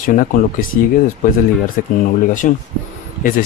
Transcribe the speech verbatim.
con lo que sigue después de ligarse con una obligación. Es decir,